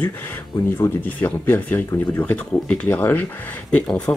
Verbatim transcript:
au niveau des différents périphériques, au niveau du rétroéclairage. Et enfin,